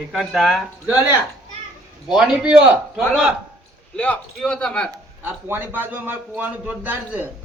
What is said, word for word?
કરતા જો લે પાણી પીઓ ઠોકો લ્યો પીઓ તમે આ પાણી બાજુ માર કુવાનું જોરદાર છે